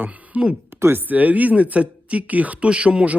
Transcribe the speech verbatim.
Ну, тобто, різниця тільки хто що може